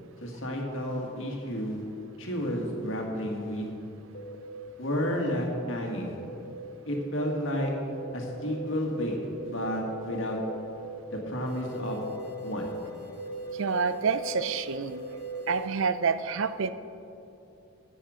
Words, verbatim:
societal issue she was grappling with were not naive. It felt like a sequel bait, but without the promise of one. Yeah, that's a shame. I've had that happen